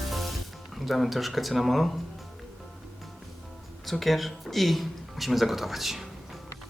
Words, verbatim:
Damy troszkę cynamonu, cukier i musimy zagotować.